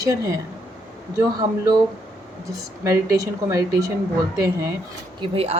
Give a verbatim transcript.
है जो हम लोग जिस मेडिटेशन को मेडिटेशन बोलते हैं कि भाई